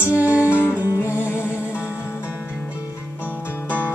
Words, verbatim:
见。